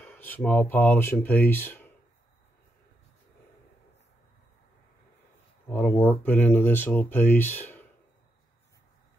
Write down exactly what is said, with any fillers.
small polishing piece. A lot of work put into this little piece.